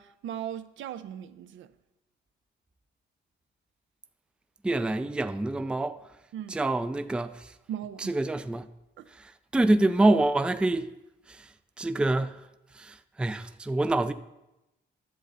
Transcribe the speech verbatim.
猫叫什么名字？叶兰养那个猫嗯，叫那个，猫王。这个叫什么？对对对，猫王还可以这个，哎呀，这我脑子